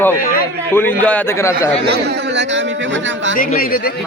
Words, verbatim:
फुल enjoy आता करायचं आहे आपल्याला.